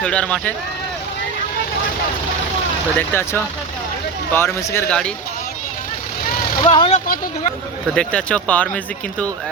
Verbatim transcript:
খেলার মাঠে তো দেখতে পাচ্ছ পাওয়ার মিউজিকের গাড়ি তো দেখতে পাচ্ছ পাওয়ার মিউজিক কিন্তু